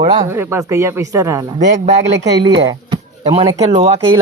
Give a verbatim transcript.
मेरे पास कई पैसा रहा देख बैग लेके अली है मन के लोहा के